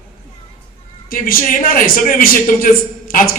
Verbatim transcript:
ते विषय येणार आहे, सगळे विषय तुमचे आज